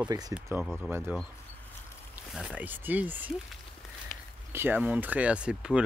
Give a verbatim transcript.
Trop excitant pour Troubadour. On a Feisty ici qui a montré à ses poules